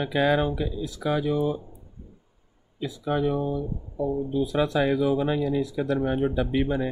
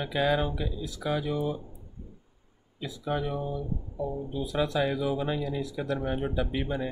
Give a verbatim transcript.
मैं कह रहा हूँ कि इसका जो इसका जो दूसरा साइज़ होगा ना, यानी इसके दरमियान जो डब्बी बने